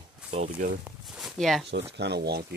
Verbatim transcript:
fell together. Yeah. So it's kind of wonky.